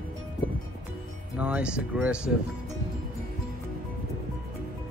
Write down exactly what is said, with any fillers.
Nice, aggressive.